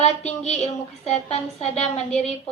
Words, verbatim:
Sekolah Tinggi Ilmu Kesehatan Sada Mandiri